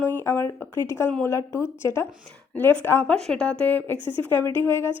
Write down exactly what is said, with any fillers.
ওই আমার critical molar tooth যেটা লেফট আপার সেটাতে এক্সেসিভ ক্যাভিটি হয়ে গেছে।